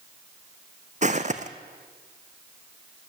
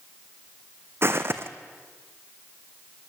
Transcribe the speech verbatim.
(no speech)